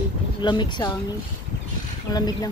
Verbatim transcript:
Lamig sa amin. Malamig lang.